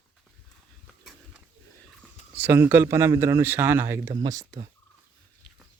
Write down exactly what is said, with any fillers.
संकल्पना मित्रांनो छान आहे, एकदम मस्त.